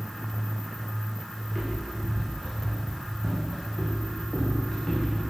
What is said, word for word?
(no speech)